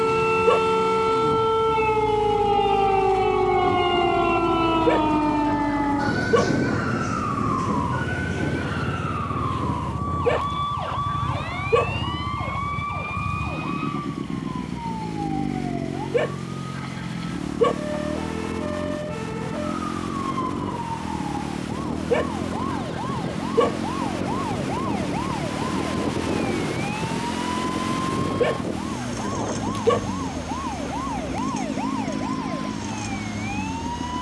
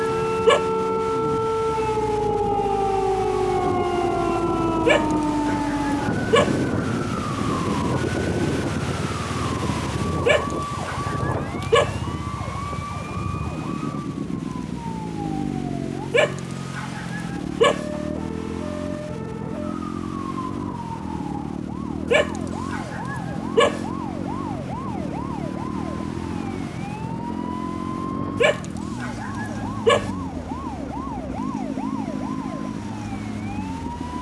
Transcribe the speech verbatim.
(no speech)